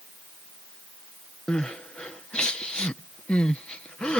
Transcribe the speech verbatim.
Mm. Mm.